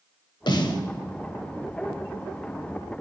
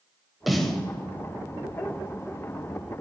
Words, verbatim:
(no speech)